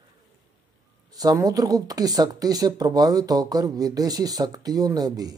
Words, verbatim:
समुद्रगुप्त की शक्ति से प्रभावित होकर विदेशी शक्तियों ने भी